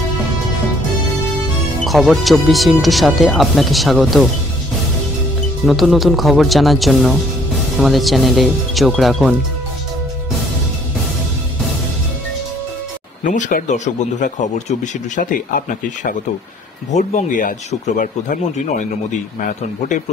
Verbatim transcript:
খবর চব্বিশ ইন্টুর সাথে আপনাকে স্বাগত। নতুন নতুন খবর জানার জন্য আমাদের চ্যানেলে চোখ রাখুন। নমস্কার দর্শক বন্ধুরা, খবর চব্বিশ ইন্টুর সাথে আপনাকে স্বাগত। ভোটবঙ্গে আজ শুক্রবার প্রধানমন্ত্রী নরেন্দ্র মোদী ম্যারাথন ভোটে